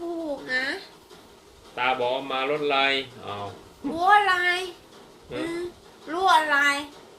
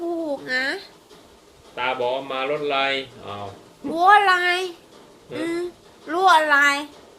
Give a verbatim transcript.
ถูกนะตาบอกมารถอะไรอ้าวรู้อะไรรู้อะไร